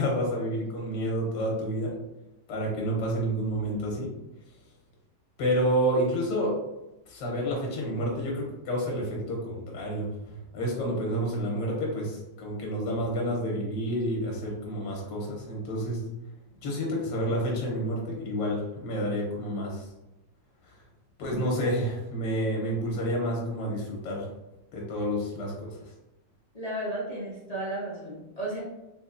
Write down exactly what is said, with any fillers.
vas a vivir con miedo toda tu vida para que no pase ningún momento así. Pero incluso saber la fecha de mi muerte yo creo que causa el efecto contrario. A veces cuando pensamos en la muerte, pues como que nos da más ganas de vivir y de hacer como más cosas. Entonces yo siento que saber la fecha de mi muerte igual me daría como más, pues no sé, me, me impulsaría más como a disfrutar de todas los- las cosas. La verdad tienes toda la razón. O sea,